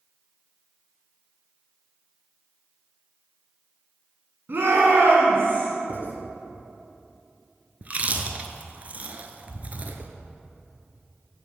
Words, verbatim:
(no speech)